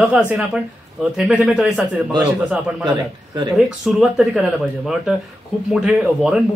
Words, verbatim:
का असे ना आपण थेंबे थेंबे तळे साचे मगाशी कसं आपण म्हणालात, तर एक सुरुवात तरी करायला पाहिजे. मला वाटतं खूप मोठे वॉरन